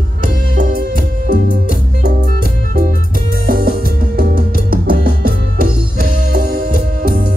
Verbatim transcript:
(no speech)